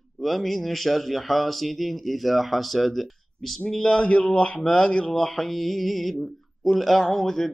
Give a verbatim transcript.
ومن شر حاسد إذا حسد. بسم الله الرحمن الرحيم. قل أعوذ